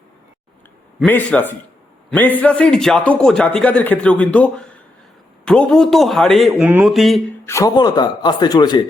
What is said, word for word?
মেষ রাশি মেষ রাশির জাতক ও জাতিকাদের ক্ষেত্রেও কিন্তু প্রভূত হারে উন্নতি সফলতা আসতে চলেছে।